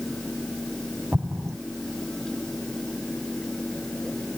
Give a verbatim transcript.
(no speech)